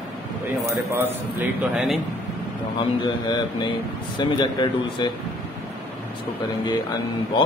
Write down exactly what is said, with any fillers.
भाई हमारे पास ब्लेड तो है नहीं, तो हम जो है अपने सेमी इजेक्टर टूल से इसको करेंगे अनबॉक्स।